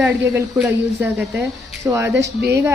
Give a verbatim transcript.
ಅಡುಗೆಗಳು ಕೂಡ ಯೂಸ್ ಆಗುತ್ತೆ. ಸೊ ಆದಷ್ಟು ಬೇಗ